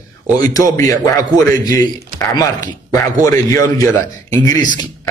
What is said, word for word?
oo Ethiopia waxa ku wareejiyay acmaarkii waxa ku wareejiyay Ingiriiski